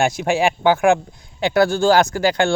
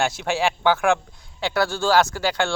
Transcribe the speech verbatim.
আসি ভাই এক পাখরা একটা যদি আজকে দেখায়